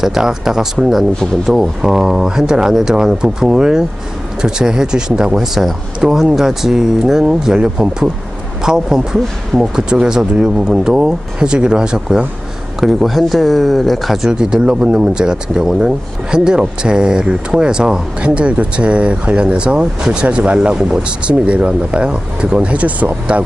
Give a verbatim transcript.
따각따각 소리 나는 부분도 어, 핸들 안에 들어가는 부품을 교체해 주신다고 했어요. 또 한 가지는 연료 펌프, 파워 펌프 뭐 그쪽에서 누유 부분도 해주기로 하셨고요. 그리고 핸들에 가죽이 늘러붙는 문제 같은 경우는 핸들 업체를 통해서 핸들 교체 관련해서 교체하지 말라고 뭐 지침이 내려왔나 봐요. 그건 해줄 수 없다고